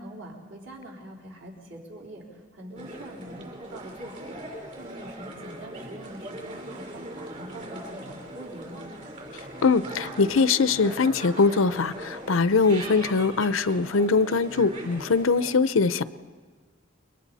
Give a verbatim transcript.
很晚，回家呢还要陪孩子写作业，很多事儿呢都拖到了最后。有没有什么简单实用的食材方法能帮我减少拖延吗？嗯，你可以试试番茄工作法，把任务分成二十五分钟专注、五分钟休息的小